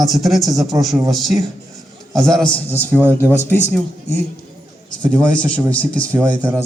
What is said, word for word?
дванадцять тридцять запрошую вас всіх, а зараз заспіваю для вас пісню і сподіваюся, що ви всі підспіваєте разом.